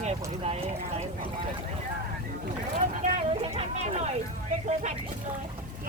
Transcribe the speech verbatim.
ไงผลที่ได้ได้ไม่ได้เลยฉันทำแม่หน่อยไม่เคยผัดกินเลย